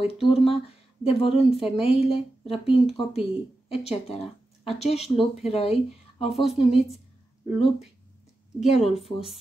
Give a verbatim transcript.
turma, devorând femeile, răpind copiii, et cetera. Acești lupi răi au fost numiți lupi Gerulfus.